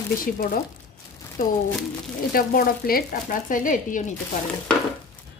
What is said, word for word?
বেশি বড়, তো এটা বড় প্লেট, আপনারা চাইলে এটিও নিতে পারবেন।